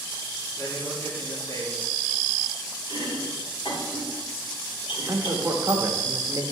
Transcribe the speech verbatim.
Then you look at it and say, I'm for Fort Cover.